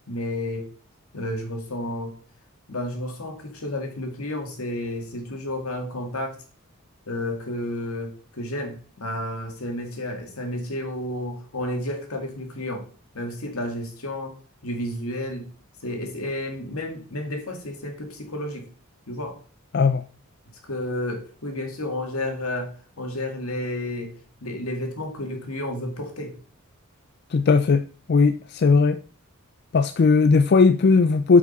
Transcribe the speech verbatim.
mais euh, je ressens, ben, je ressens quelque chose avec le client. C'est, c'est toujours un contact euh, que, que j'aime. Ben, c'est un métier, c'est un métier où on est direct avec le client. Mais aussi de la gestion, du visuel. C'est, et c'est- et même, même des fois, c'est, c'est un peu psychologique, tu vois. Ah bon. Parce que, oui, bien sûr, on gère, euh, on gère les, les, les vêtements que le client veut porter. Tout à fait. Oui, c'est vrai. Parce que des fois, il peut vous poser